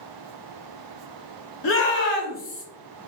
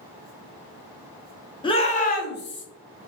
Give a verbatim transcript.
Loose!